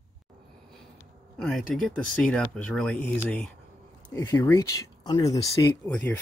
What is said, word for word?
Alright, to get the seat up is really easy. If you reach under the seat with your